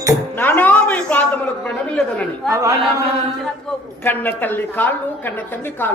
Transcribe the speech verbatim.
నానా మీ ప్రాంతములకు ప్రణమిల్లదనని కన్న తల్లి కాళ్ళు కన్న తండ్రి కాళ్ళు